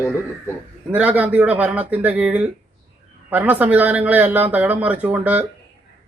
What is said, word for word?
ഇന്ദിരാഗാന്ധിയുടെ ഭരണത്തിൻ്റെ കീഴിൽ ഭരണ സംവിധാനങ്ങളെയെല്ലാം തകിടം മറിച്ചുകൊണ്ട്